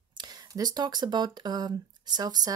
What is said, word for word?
This talks about um, self-sabotage.